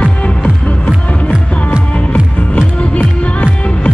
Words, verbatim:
(no speech)